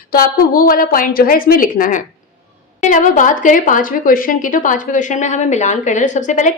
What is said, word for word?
तो आपको वो वाला पॉइंट जो है इसमें लिखना है। इसके अलावा बात करें पांचवें क्वेश्चन की, तो पांचवें क्वेश्चन में हमें मिलान करना है। तो सबसे पहले